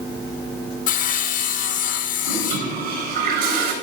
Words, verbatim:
(no speech)